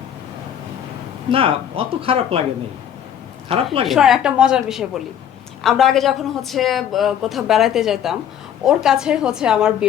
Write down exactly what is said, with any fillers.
না অত খারাপ লাগে না, খারাপ লাগে। শোন একটা মজার বিষয় বলি, আমরা আগে যখন হচ্ছে কোথাও বেড়াতে যেতাম ওর কাছে হচ্ছে আমার